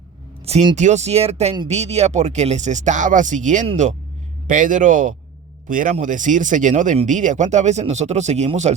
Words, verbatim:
sintió cierta envidia porque les estaba siguiendo. Pedro, pudiéramos decir, se llenó de envidia. ¿Cuántas veces nosotros seguimos al